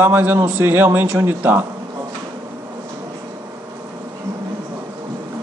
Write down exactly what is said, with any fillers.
Mas eu não sei realmente onde está.